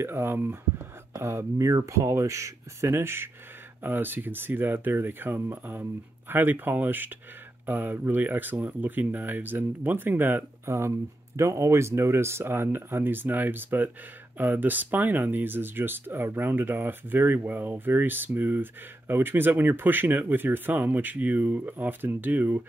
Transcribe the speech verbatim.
um, uh, mirror polish finish. Uh, so you can see that there. They come um, highly polished, uh, really excellent looking knives. And one thing that um, you don't always notice on, on these knives, but uh, the spine on these is just uh, rounded off very well, very smooth, uh, which means that when you're pushing it with your thumb, which you often do,